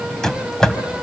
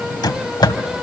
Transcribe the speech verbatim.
(no speech)